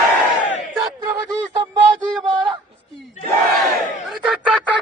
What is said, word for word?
छत्रपती संभाजी महाराज की जय।